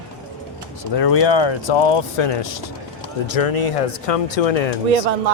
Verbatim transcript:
So there we are. It's all finished. The journey has come to an end. We have unlocked